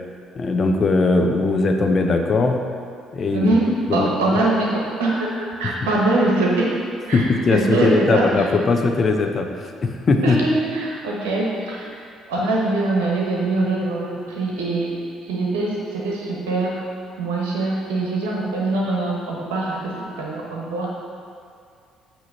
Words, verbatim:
Euh, Donc, euh, vous vous êtes tombé d'accord et Mhm. Oh, on a pardon, j'ai sauté. tu as sauté Désolée, l'étape. Il ça. ne faut pas sauter les étapes. Ok. On a vu un avec lui, on a évalué le prix et il était, c'était super moins cher. Et j'ai dit à mon père, non, non, non, on ne peut pas rater cette occasion, on doit